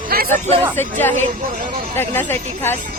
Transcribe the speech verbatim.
कपडे सज्ज आहेत लग्नासाठी खास.